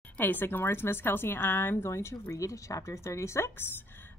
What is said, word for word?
Hey, Second Words, Miss Kelsey. I'm going to read chapter thirty-six,